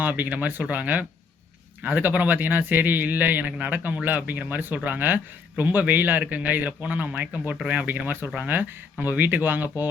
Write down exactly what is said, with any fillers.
அப்படிங்கிற மாதிரி சொல்கிறாங்க. அதுக்கப்புறம் பார்த்தீங்கன்னா சரி இல்லை எனக்கு நடக்க முடியல அப்படிங்கிற மாதிரி சொல்கிறாங்க. ரொம்ப வெயிலாக இருக்குங்க, இதில் போனால் நான் மயக்கம் போட்டுருவேன் அப்படிங்கிற மாதிரி சொல்கிறாங்க. நம்ம வீட்டுக்கு வாங்க போ